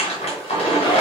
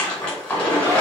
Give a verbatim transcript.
(no speech)